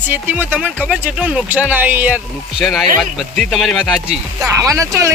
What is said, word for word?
ખેતીમાં તમને ખબર છે એટલું નુકસાન આવ્યું યાર નુકસાન આવી વાત બધી તમારી વાત સાચી તો આવાના ચો